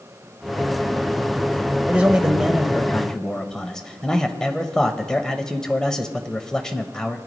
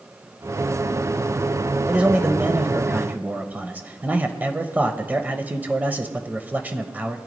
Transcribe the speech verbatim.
It is only the men of her country war upon us, and I have ever thought that their attitude toward us is but the reflection of our